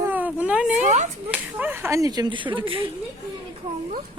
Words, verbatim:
Aa, bunlar ne? Saat bu. Ah, anneciğim düşürdük.